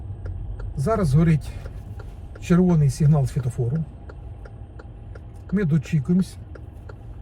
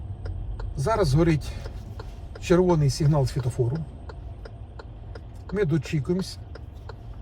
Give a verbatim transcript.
Зараз горить червоний сигнал світлофору. Ми дочікуємось